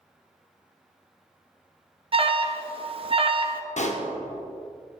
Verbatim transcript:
(no speech)